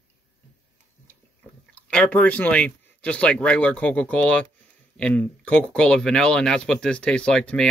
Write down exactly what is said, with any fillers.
I personally just like regular Coca-Cola and Coca-Cola vanilla, and that's what this tastes like to me.